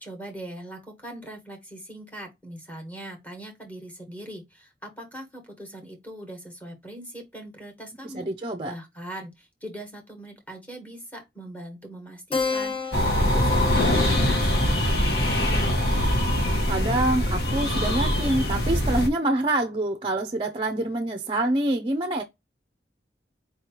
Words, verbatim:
Coba deh lakukan refleksi singkat, misalnya tanya ke diri sendiri, apakah keputusan itu udah sesuai prinsip dan prioritas Bisa kamu? dicoba. Bahkan, jeda satu menit aja bisa membantu memastikan keputusan itu pas untuk diri sendiri. Kadang aku sudah yakin, tapi setelahnya malah ragu. Kalau sudah terlanjur menyesal nih, gimana ya